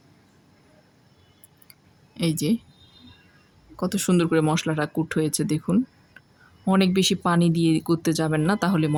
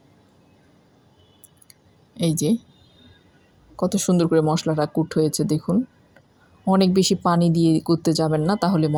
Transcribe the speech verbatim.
এই যে কত সুন্দর করে মশলাটা কুট হয়েছে দেখুন। অনেক বেশি পানি দিয়ে করতে যাবেন না, তাহলে